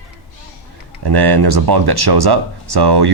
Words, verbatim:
And then there's a bug that shows up. So you